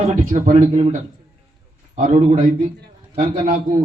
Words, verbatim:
ఇచ్చిన పన్నెండు కిలోమీటర్లు ఆ రోడ్డు కూడా అయింది కనుక నాకు